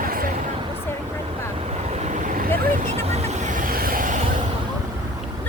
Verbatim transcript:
Paserihan pa. Pero hindi naman nag